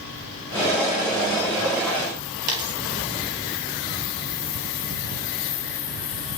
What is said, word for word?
(no speech)